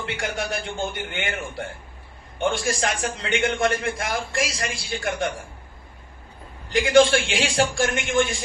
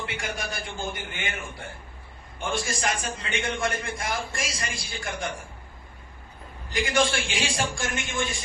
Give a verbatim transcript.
भी करता था जो बहुत ही रेयर होता है, और उसके साथ साथ मेडिकल कॉलेज में था और कई सारी चीजें करता था। लेकिन दोस्तों यही सब करने की वजह से